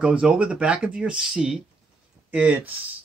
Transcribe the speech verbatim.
goes over the back of your seat. It's